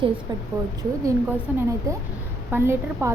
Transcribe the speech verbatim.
చేసి పెట్టుకోవచ్చు. దీనికోసం నేనైతే వన్ లీటర్ పాలు